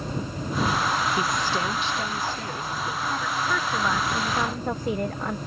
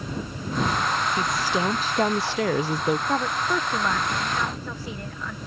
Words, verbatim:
He stomped down the stairs as though... Robert cursed remarks when he found himself seated on